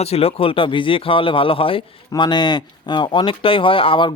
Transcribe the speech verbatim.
ছিল খোলটা ভিজিয়ে খাওয়ালে ভালো হয়, মানে অনেকটাই হয় আবার